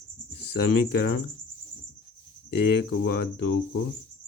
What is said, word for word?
समीकरण एक व दो को